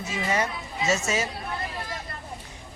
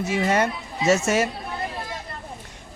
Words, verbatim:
जीव हैं, जैसे